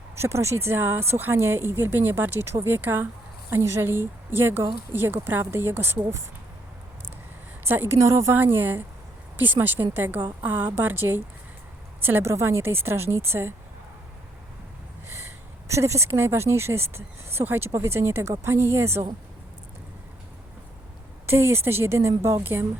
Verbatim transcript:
przeprosić za słuchanie i wielbienie bardziej człowieka, aniżeli Jego, Jego prawdy, Jego słów. Za ignorowanie Pisma Świętego, a bardziej celebrowanie tej strażnicy. Przede wszystkim najważniejsze jest, słuchajcie, powiedzenie tego: Panie Jezu, Ty jesteś jedynym Bogiem,